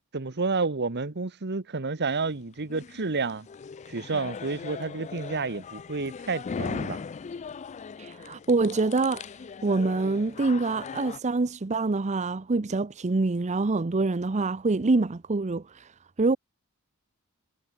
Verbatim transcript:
怎么说呢？我们公司可能想要以这个质量取胜，所以说它这个定价也不会太低，是吧？我觉得我们定个二三十磅的话会比较平民，然后很多人的话会立马购入。